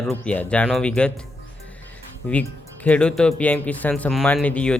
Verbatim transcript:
રૂપિયા. જાણો વિગત. ખેડૂતો પીએમ કિસાન સન્માન નિધિ યોજના